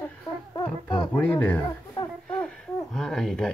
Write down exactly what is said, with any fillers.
Papa, what are you doing? Why are you got